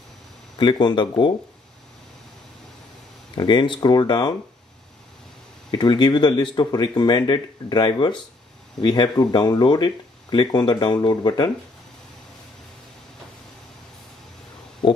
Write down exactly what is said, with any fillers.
click on the go. Again scroll down. It will give you the list of recommended drivers. We have to download it. Click on the download button.